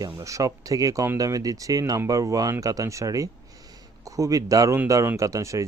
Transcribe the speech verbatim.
আমরা সব থেকে কম দামে দিচ্ছি নাম্বার ওয়ান কাতান শাড়ি, খুবই দারুণ দারুণ কাতান শাড়ি।